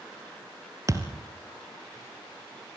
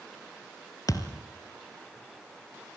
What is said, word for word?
(no speech)